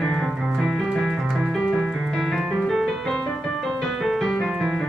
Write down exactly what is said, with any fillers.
(no speech)